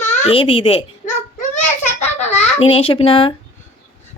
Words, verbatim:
ఏది ఇదే నేనేం చెప్పినా